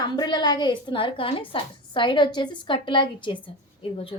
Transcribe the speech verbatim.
Umbrella లాగే ఇస్తున్నారు, కానీ సైడ్ వచ్చేసి స్కర్ట్ లాగా ఇచ్చేస్తారు. ఇదిగో చూ